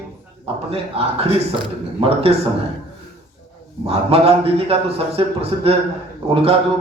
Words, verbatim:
अपने आखिरी समय में, मरते समय, महात्मा गांधी जी का तो सबसे प्रसिद्ध उनका जो